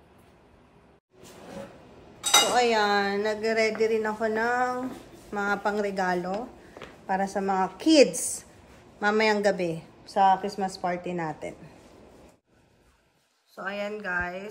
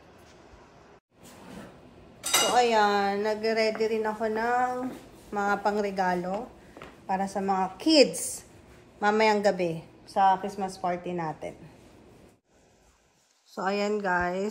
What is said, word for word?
So, ayan. Nag-ready rin ako ng mga pangregalo para sa mga kids mamayang gabi sa Christmas party natin. So, ayan guys.